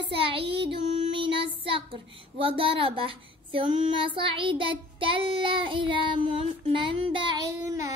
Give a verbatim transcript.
سعيد من الصقر وضربه ثم صعد التل إلى منبع الماء